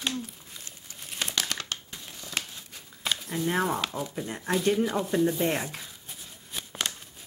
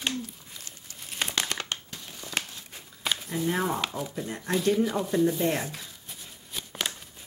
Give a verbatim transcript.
And now I'll open it. I didn't open the bag.